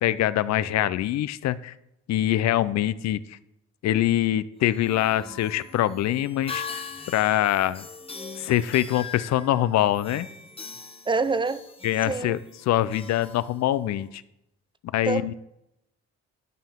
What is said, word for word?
pegada mais realista e realmente ele teve lá seus problemas para ser feito uma pessoa normal, né? Uhum, Ganhar sim. seu, sua vida normalmente. Mas Então,